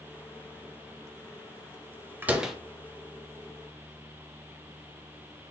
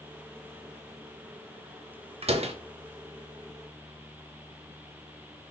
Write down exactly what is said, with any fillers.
(no speech)